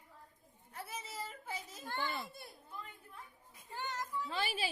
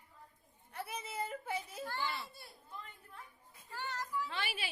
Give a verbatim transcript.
अगे नहीं रुपए दे कोई नहीं